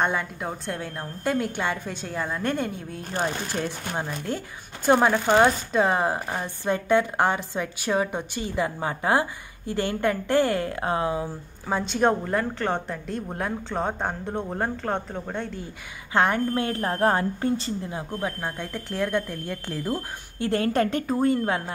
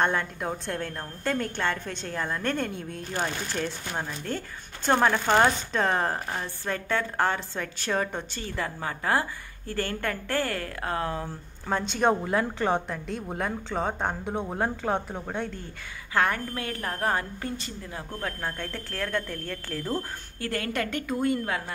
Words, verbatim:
అలాంటి డౌట్స్ ఏవైనా ఉంటే మీకు క్లారిఫై చేయాలని నేను ఈ వీడియో అయితే చేస్తున్నానండి. సో మన first sweater are sweat shirt వచ్చి ఇదన్నమాట. ఇదేంటంటే మంచిగా ఉలన్ క్లాత్ అండి, ఉలన్ క్లాత్. అందులో ఉలన్ క్లాత్లో కూడా ఇది హ్యాండ్ మేడ్ లాగా అనిపించింది నాకు, బట్ నాకైతే క్లియర్గా తెలియట్లేదు. ఇదేంటంటే టూ ఇన్ వన్